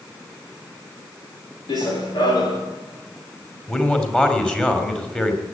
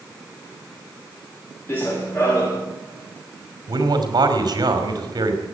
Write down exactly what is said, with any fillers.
When one's body is young, it is very